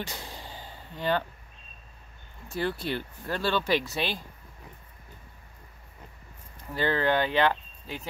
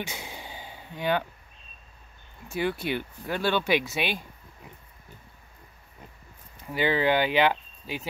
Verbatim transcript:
Yeah. Too cute. Good little pigs, eh? They're, uh, yeah, they think